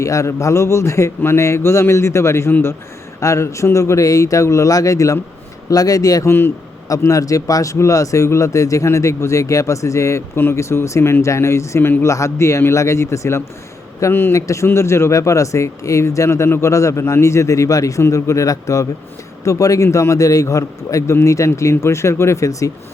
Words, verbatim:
আর ভালো বলতে মানে গোজামিল দিতে পারি সুন্দর। আর সুন্দর করে এই ইটাগুলো লাগাই দিলাম, লাগাই দিয়ে এখন আপনার যে পাশগুলো আছে ওইগুলোতে যেখানে দেখবো যে গ্যাপ আছে, যে কোনো কিছু সিমেন্ট যায় না, ওই সিমেন্টগুলো হাত দিয়ে আমি লাগাই দিতেছিলাম। কারণ একটা সৌন্দর্যেরও ব্যাপার আছে, এই যেন তেন করা যাবে না, নিজেদেরই বাড়ি সুন্দর করে রাখতে হবে। তো পরে কিন্তু আমাদের এই ঘর একদম নিট অ্যান্ড ক্লিন পরিষ্কার করে ফেলছি।